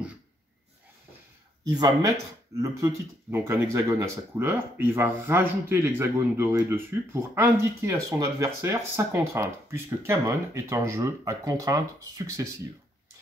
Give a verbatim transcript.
Il va mettre le petit, donc un hexagone à sa couleur, et il va rajouter l'hexagone doré dessus pour indiquer à son adversaire sa contrainte, puisque Camon est un jeu à contraintes successives.